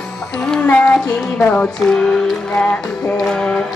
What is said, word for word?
そんな気持ちなんて